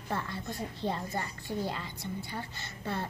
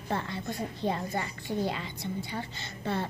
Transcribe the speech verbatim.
but I wasn't here. I was actually at someone's house, but